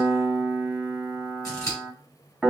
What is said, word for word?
(no speech)